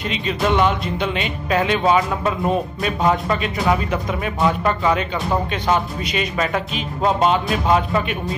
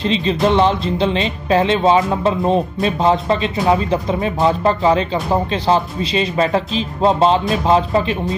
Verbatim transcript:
श्री गिरधर लाल जिंदल ने पहले ward number नौ में भाजपा के चुनावी दफ्तर में भाजपा कार्यकर्ताओं के साथ विशेष बैठक की व बाद में भाजपा के उम्मीदवार